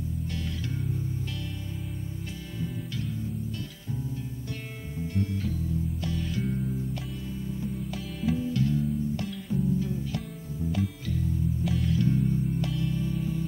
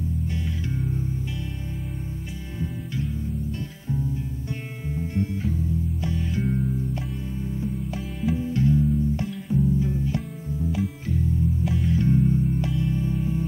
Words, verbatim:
(no speech)